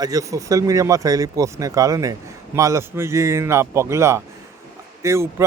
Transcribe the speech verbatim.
આજે સોશિયલ મીડિયામાં થયેલી પોસ્ટને કારણે મા લક્ષ્મીજીના પગલાં તે ઉપરાંત